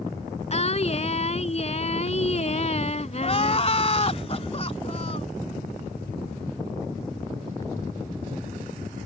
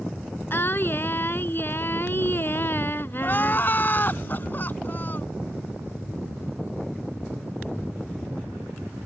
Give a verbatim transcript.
Oh yeah, yeah, yeah. Oh!